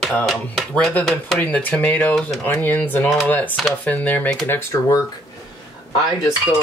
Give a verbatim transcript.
Um, rather than putting the tomatoes and onions and all that stuff in there, making extra work, I just go